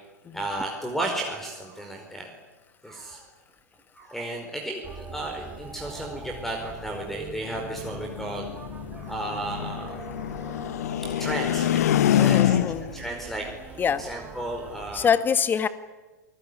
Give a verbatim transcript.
uh, to watch us, something like that. Yes. And I think uh, in social media platforms nowadays, they have this what we call uh, trends. Mm-hmm. Trends like, Yeah. example, uh, So at least you have